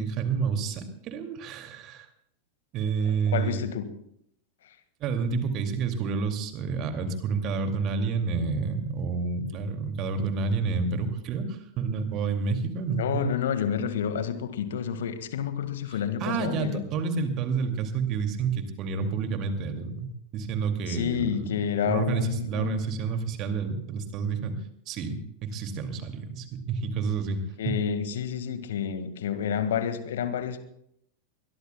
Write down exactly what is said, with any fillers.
Jaime Maussan, creo. ¿Cuál viste Eh, tú? claro, de un tipo que dice que descubrió los, eh, ah, descubrió un cadáver de un alien, eh, o claro, un cadáver de un alien en Perú, creo, o en México, no me No, acuerdo. no, no, yo me refiero hace poquito, eso fue, es que no me acuerdo si fue el año Ah, pasado ya, to- que dobles el, dobles el caso que dicen que exponieron públicamente, el- diciendo que sí, el- que la, era organiza- la un, organización oficial del, del Estado dijo, sí, existen los aliens y, y cosas así. que sí, sí, sí, que, que eran varias, eran varias